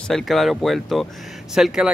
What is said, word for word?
cerca del aeropuerto, cerca de la